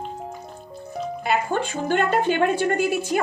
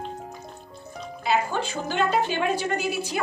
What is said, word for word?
এখন সুন্দর একটা ফ্লেভারের জন্য দিয়ে দিচ্ছি